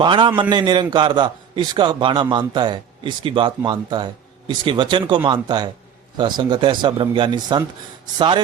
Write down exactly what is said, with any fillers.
बाणा मन्ने निरंकार दा, इसका बाणा मानता है, इसकी बात मानता है, इसके वचन को मानता है। संगत ऐसा ब्रह्मज्ञानी संत सारे